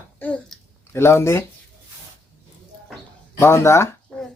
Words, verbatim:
ఎలా ఉంది? బాగుందా?